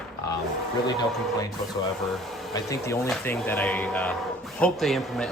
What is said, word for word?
Um, really no complaints whatsoever. I think the only thing that I uh, hope they implement